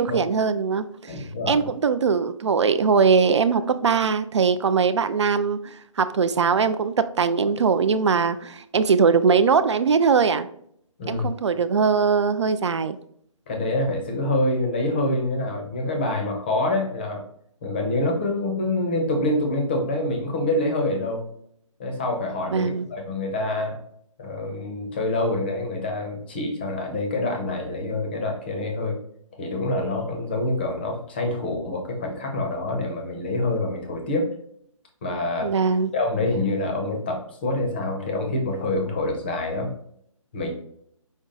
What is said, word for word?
điều khiển hơn, đúng không? Em cũng từng thử thổi hồi em học cấp ba, thấy có mấy bạn nam học thổi sáo, em cũng tập tành em thổi, nhưng mà em chỉ thổi được mấy nốt là em hết hơi à. Ừ. Em không thổi được hơi, hơi dài. Cái đấy là phải giữ hơi, lấy hơi như thế nào. Những cái bài mà khó đấy là gần như nó cứ, cứ liên tục liên tục liên tục đấy, mình cũng không biết lấy hơi ở đâu. Đấy, sau phải hỏi vâng. những người mà người ta uh, chơi lâu rồi đấy, người ta chỉ cho là đây cái đoạn này lấy hơi, cái đoạn kia lấy hơi, thì đúng là nó giống như kiểu nó tranh thủ một cái khoảnh khắc nào đó để mà mình lấy hơi và mình thổi tiếp. Mà vâng. cái ông đấy hình như là ông ấy tập suốt hay sao, thì ông hít một hơi ông thổi được dài lắm. Mình